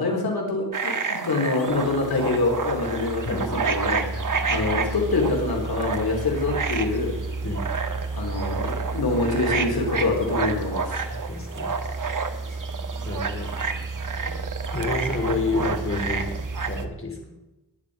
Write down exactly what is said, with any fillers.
大山さんだとそのどんな体型をあの目指されますか？太ってる方なんかはもう痩せるぞっていう、うん、あの脳を中心にすることはとてもいいと思います。それがいいですね。大きいですか？